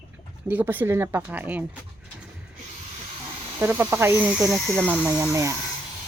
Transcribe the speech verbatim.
Hindi ko pa sila napakain. Pero papakainin ko na sila mamaya maya.